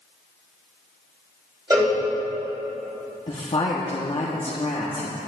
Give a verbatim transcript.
The fire delights rats.